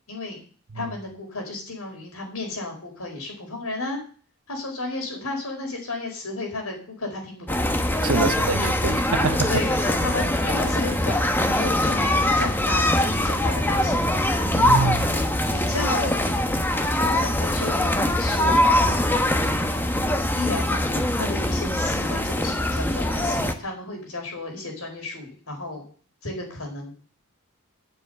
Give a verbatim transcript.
因为他们的顾客就是金融领域，他面向的顾客也是普通人啊。他说专业术，他说那些专业词汇，他的顾客他听不懂。是的，是他们会比较说一些专业术语，然后这个可能